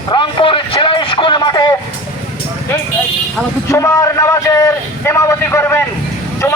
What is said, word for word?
রংপুর জেলা স্কুল মাঠে জুমার নামাজের ইমামতি করবেন।